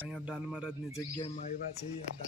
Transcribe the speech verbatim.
અહીંયા દાન મહારાજની જગ્યામાં આવ્યા છીએ।